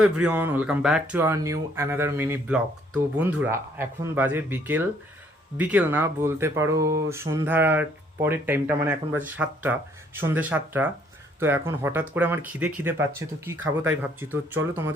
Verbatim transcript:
Everyone, welcome back to our new another mini blog. তো বন্ধুরা, এখন বাজে বিকেল বিকেল না বলতে পারো সন্ধ্যার পরের টাইমটা, মানে এখন বাজে সাতটা, সন্ধ্যে সাতটা। তো এখন হঠাৎ করে আমার খিদে খিদে পাচ্ছে, তো কি খাবো তাই ভাবছি। তো চলো তোমাদের